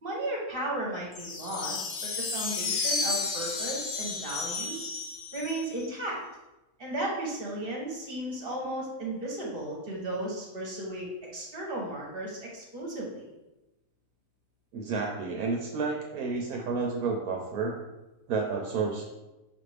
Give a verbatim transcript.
Money or power might be lost, but the foundation of purpose and values remains intact. And that resilience seems almost invisible to those pursuing external markers exclusively. Exactly. And it's like a psychological buffer that absorbs